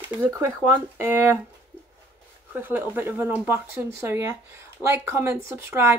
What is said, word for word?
it was a quick one, uh, quick little bit of an unboxing. So yeah, like, comment, subscribe.